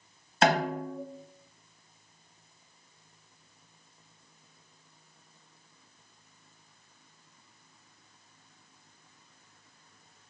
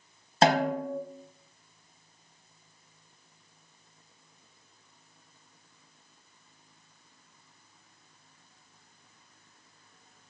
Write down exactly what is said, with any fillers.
(no speech)